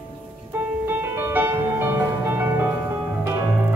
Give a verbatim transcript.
(no speech)